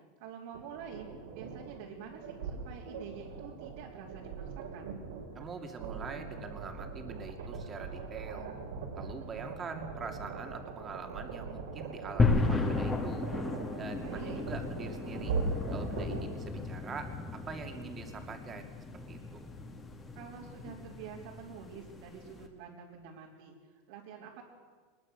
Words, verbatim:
Kalau mau mulai, biasanya dari mana sih supaya idenya itu tidak terasa dipaksakan? Kamu bisa mulai dengan mengamati benda itu secara detail. Lalu bayangkan perasaan atau pengalaman yang mungkin dialami oleh benda itu. Dan tanya juga ke diri sendiri, kalau benda ini bisa bicara, apa yang ingin dia sampaikan, seperti itu. Kalau sudah terbiasa menulis dari sudut pandang benda mati, latihan apa